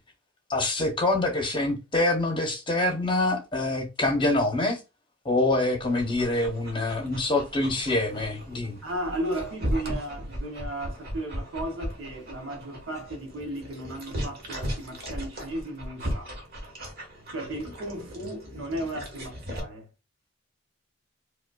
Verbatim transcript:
A seconda che sia interno ed esterna, eh, cambia nome o è come dire un, un sottoinsieme di... Ah, allora qui bisogna, bisogna sapere una cosa che la maggior parte di quelli che non hanno fatto arti marziali cinesi non sa. Cioè che il Kung Fu non è un'arte marziale.